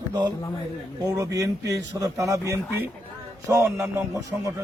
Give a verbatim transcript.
দল, পৌর বিএনপি, সদর থানা বিএনপি সহ অন্যান্য অঙ্গ সংগঠন